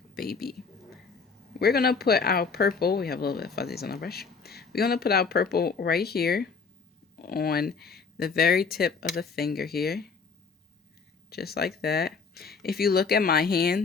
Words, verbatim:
baby. We're going to put our purple. We have a little bit of fuzzies on our brush. We're going to put our purple right here on the very tip of the finger here. Just like that. If you look at my hand,